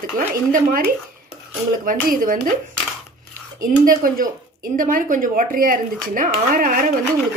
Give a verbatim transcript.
இந்த மாதிரி உங்களுக்கு வந்து இது வந்து இந்த கொஞ்சம் இந்த மாதிரி கொஞ்சம் வாட்டரியா இருந்துச்சுன்னா ஆற ஆற வந்து உங்களுக்கு